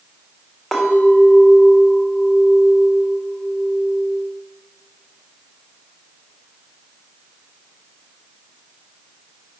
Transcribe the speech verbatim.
(no speech)